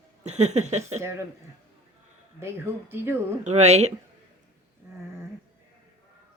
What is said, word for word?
Instead of big hoop-de-doo. Right.